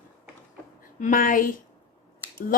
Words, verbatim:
my